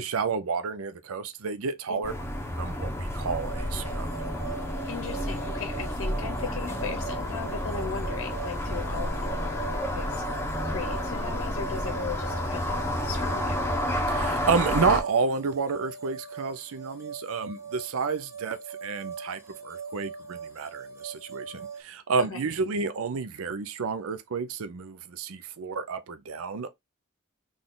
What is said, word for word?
Shallow water near the coast, they get taller from what we call a tsunami. Interesting. Okay, I think I'm thinking of what you're saying now, but then I'm wondering, like, do it all always create tsunamis, or does it really just depend on the survival? Um, not all underwater earthquakes cause tsunamis. Um, the size, depth, and type of earthquake really matter in this situation. Um, Okay. Usually, only very strong earthquakes that move the sea floor up or down